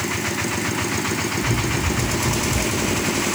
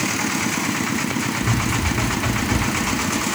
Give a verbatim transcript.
(no speech)